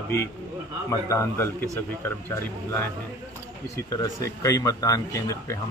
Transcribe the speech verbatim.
अभी मतदान दल के सभी कर्मचारी महिलाएं हैं। इसी तरह से कई मतदान केंद्र पे हम